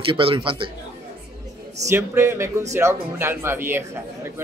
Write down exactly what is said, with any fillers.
¿Qué Pedro Infante? Siempre me he considerado como un alma vieja.